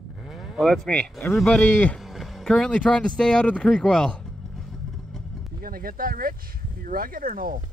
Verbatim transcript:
Oh, that's me. Everybody currently trying to stay out of the creek well. You gonna get that, Rich? You rugged or no?